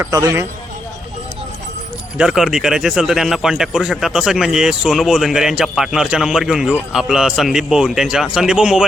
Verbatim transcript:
शकता तुम्ही. जर खरेदी करायचे असेल तर त्यांना कॉन्टॅक्ट करू शकता. तसंच म्हणजे सोनू बोधनकर यांच्या पार्टनरचा नंबर घेऊन घेऊ, आपला संदीप भाऊ, त्यांच्या संदीप भाऊ मोबाईल